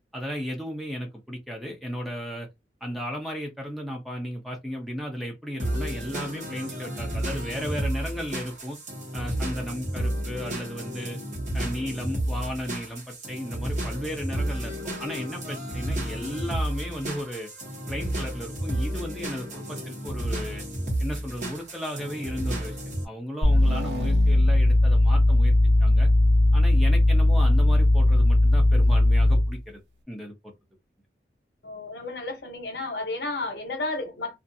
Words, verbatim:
அதெல்லாம் எதுவுமே எனக்கு பிடிக்காது. என்னோட அந்த அலமாரிய திறந்து நான் பா நீங்க பார்த்தீங்க அப்படின்னா, அதில எப்படி இருக்கும்னா, எல்லாமே பிளெயின் ஷர்ட்டா அதாவது வேற வேற நிறங்கள்ல இருக்கும். அ சந்தனம், கருப்பு அல்லது வந்து அ நீலம், வான நீலம், பச்சை இந்த மாரி பல்வேறு நிறங்கள்ல இருக்கும். ஆனா என்ன பிரச்சனைன்னா, எல்லாமே வந்து ஒரு பிளெயின் கலர்ல இருக்கும். இது வந்து எனது குடும்பத்திற்கு ஒரு என்ன சொல்றது, உறுத்தலாகவே இருந்த ஒரு விஷயம். அவங்களும் அவங்களான முயற்சிகள்லாம் எடுத்து அத மாத்த முயற்சிச்சாங்க. ஆனா எனக்கு என்னமோ அந்த மாரி போடுறது மட்டும் தான் பெரும்பான்மையாக புடிக்கிறது. இந்த இது போடுறது. ஓ! ரொம்ப நல்லா சொன்னீங்க. ஏன்னா, அது ஏன்னா என்னதான் அது மத்